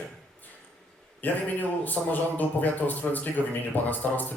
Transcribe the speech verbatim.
Ja w imieniu samorządu powiatu ostrołęckiego, w imieniu pana starosty